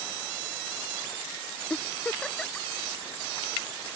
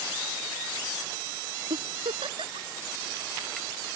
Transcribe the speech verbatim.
(no speech)